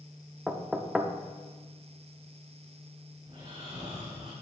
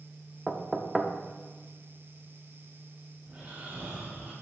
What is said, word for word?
(no speech)